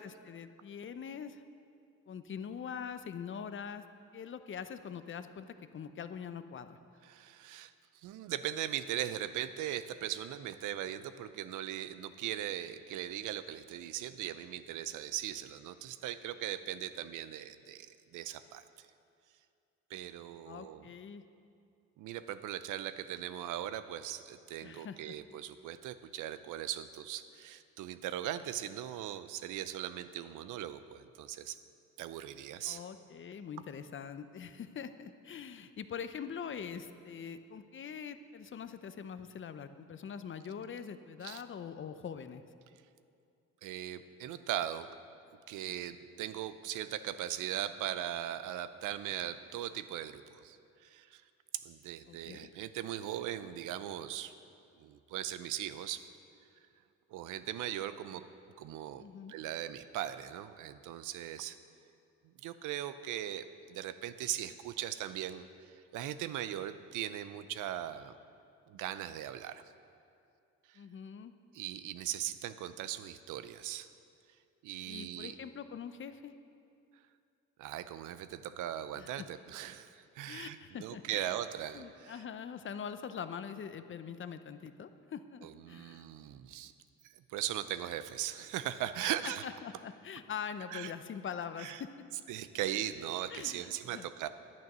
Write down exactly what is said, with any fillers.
haces? ¿Te detienes? ¿Continúas? ¿Ignoras? ¿Qué es lo que haces cuando te das cuenta que como que algo ya no cuadra? Mm, Depende de mi interés. De repente esta persona me está evadiendo porque no le, no quiere que le diga lo que le estoy diciendo y a mí me interesa decírselo, ¿no? Entonces también creo que depende también de, de- de esa parte. Pero Okey. mira, por ejemplo, la charla que tenemos ahora, pues eh, tengo que, por supuesto, escuchar cuáles son tus, tus interrogantes, si no sería solamente un monólogo, pues entonces te aburrirías. Okey, muy interesante. Y, por ejemplo, este, ¿con qué personas se te hace más fácil hablar? ¿Con personas mayores de tu edad o o jóvenes? Eh, he notado que tengo cierta capacidad para adaptarme a todo tipo de grupos, desde Okey. gente muy joven, digamos, mm, pueden ser mis hijos, o gente mayor como, como Ujú. de la edad de mis padres, ¿no? Entonces, yo creo que de repente si escuchas también, la gente mayor tiene mucha ganas de hablar Ujú. y, y necesitan contar sus historias. Y, por ejemplo, Y, con un jefe. ay, como jefe te toca aguantarte. No queda otra. Ajá, o sea, no alzas la mano y dices: "Eh, permítame tantito". Mm, por eso no tengo jefes. Ay, no, pues ya, sin palabras. Sí, es que ahí no, es que sí, sí me ha tocado.